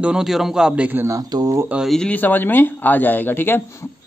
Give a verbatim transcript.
दोनों थ्योरम को आप देख लेना तो इजीली समझ में आ जाएगा। ठीक है।